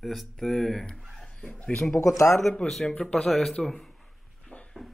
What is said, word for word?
Este... Se hizo un poco tarde, pues siempre pasa esto.